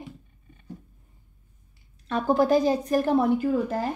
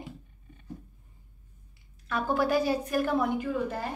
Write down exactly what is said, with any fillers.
आपको पता है जो एच सी एल का मॉलिक्यूल होता है